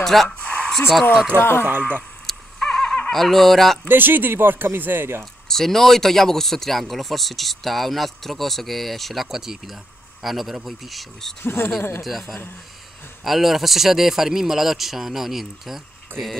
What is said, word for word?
Tra... Si scotta, troppo calda. Allora, decidili, porca miseria. Se noi togliamo questo triangolo, forse ci sta un'altra cosa che esce, l'acqua tiepida. Ah no, però poi piscia questo. No, niente, niente da fare. Allora, forse ce la deve fare Mimmo la doccia? No, niente. Eh.